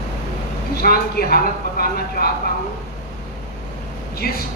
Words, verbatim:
किसान की हालत बताना चाहता हूं। जिस